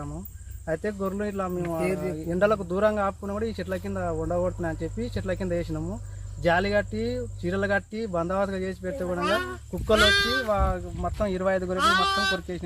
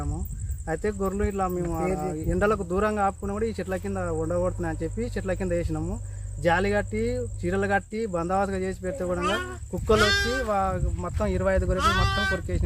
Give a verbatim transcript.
అయితే గొర్రెలు ఇట్లా మేము ఎండలకు దూరంగా ఆపుకున్నా కూడా ఈ చెట్ల కింద ఉండగొడుతున్నాయి అని చెప్పి చెట్ల కింద వేసినాము. జాలి కట్టి చీరలు కట్టి బందోబస్తుగా చేసి పెడితే కూడా కుక్కలు వచ్చి మొత్తం ఇరవై ఐదు గొర్రెలు మొత్తం కొరికేసి